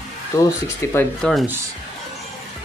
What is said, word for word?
to sixty-five turns.